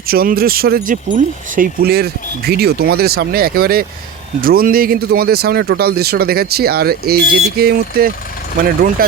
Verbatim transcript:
চন্দ্রেশ্বরের যে পুল সেই পুলের ভিডিও তোমাদের সামনে একেবারে ড্রোন দিয়ে কিন্তু তোমাদের সামনে টোটাল দৃশ্যটা দেখাচ্ছি। আর এই যেদিকে এই মুহূর্তে মানে ড্রোনটা